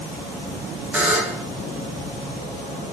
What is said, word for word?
(no speech)